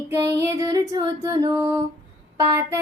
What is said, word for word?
ఎదురు చూతును పాత